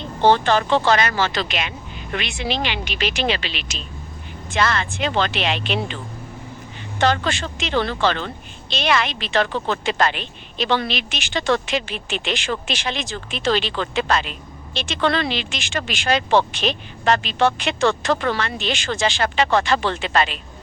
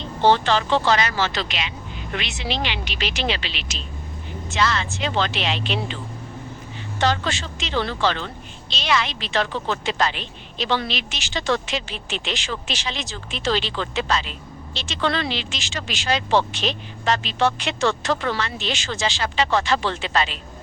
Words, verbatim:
ও তর্ক করার মতো জ্ঞান, রিজনিং অ্যান্ড ডিবেটিং অ্যাবিলিটি যা আছে হোয়াট এআই ক্যান ডু। তর্কশক্তির অনুকরণ, এআই বিতর্ক করতে পারে এবং নির্দিষ্ট তথ্যের ভিত্তিতে শক্তিশালী যুক্তি তৈরি করতে পারে। এটি কোনো নির্দিষ্ট বিষয়ের পক্ষে বা বিপক্ষে তথ্য প্রমাণ দিয়ে সোজাসাপটা কথা বলতে পারে।